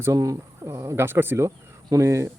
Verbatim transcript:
একজন গাছ কাটছিল, উনি